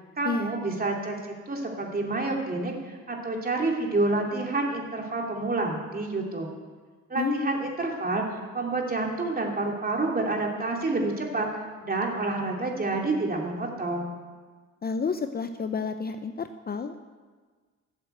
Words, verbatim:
Kamu bisa cek situs seperti Mayo Clinic atau cari video latihan interval pemula di YouTube. Hmm, Latihan interval membuat jantung dan paru-paru beradaptasi lebih cepat dan olahraga jadi tidak monoton. lalu setelah coba latihan interval,